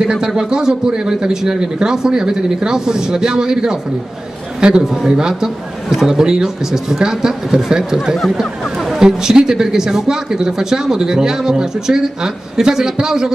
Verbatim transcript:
Cantare qualcosa oppure volete avvicinarvi ai microfoni? Avete dei microfoni? Ce l'abbiamo? I microfoni. Eccolo qua, è arrivato. Questa è la Bonino che si è struccata, è perfetto, il tecnico. E ci dite perché siamo qua, che cosa facciamo, dove andiamo, cosa succede? Ah? Vi fate l'applauso.